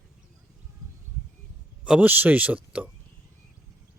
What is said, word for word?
অবশ্যই সত্য।